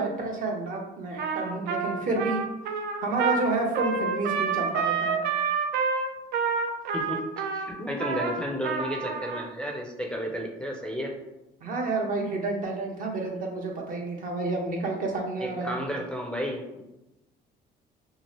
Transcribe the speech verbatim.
Character ऐसा है ना, मैं एक्टर हूँ, लेकिन फिर भी हमारा जो है फुल फिल्मी सीन चलता रहता है। भाई तुम गर्लफ्रेंड ढूंढने के चक्कर में यार रिश्ते कविता लिख रहे हो, सही है। हाँ यार भाई, हिडन टैलेंट था मेरे अंदर, मुझे पता ही नहीं था भाई, अब निकल के सामने आ एक रहा है। काम करता हूँ भाई,